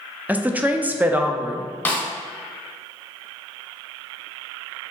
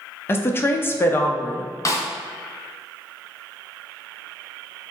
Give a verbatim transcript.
As the train sped onward,